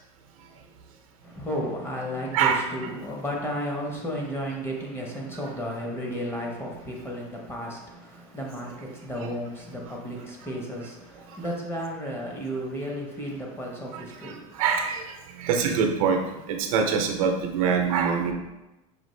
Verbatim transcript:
Oh, I like those too, but I also enjoy getting a sense of the everyday life of people in the past, the markets, the homes, the public spaces. That's where uh, you really feel the pulse of history. That's a good point. It's not just about the grand moment,